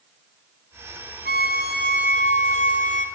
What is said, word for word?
(no speech)